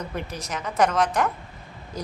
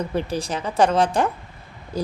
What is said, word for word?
పెట్టేశాక తర్వాత